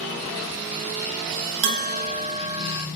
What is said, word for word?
(no speech)